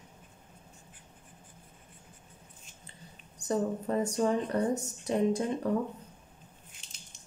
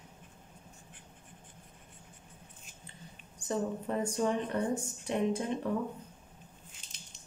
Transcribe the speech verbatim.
So first one is tangent of